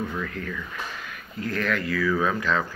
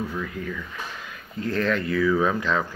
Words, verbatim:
Over here. Yeah, you. I'm talking.